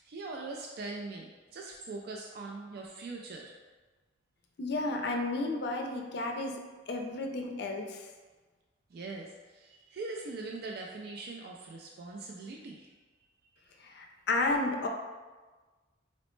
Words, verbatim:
He always tell me, just focus on your future. Yeah, and meanwhile, he carries everything else. Yes, he is living the definition of responsibility. And